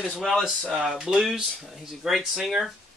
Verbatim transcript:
as well as uh, blues. Uh, he's a great singer.